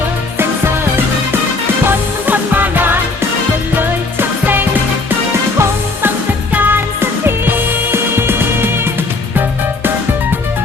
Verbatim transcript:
เซ็งเซอร์ทนทนมานานก็เลยชักเซ็งคงต้องจัดการสักที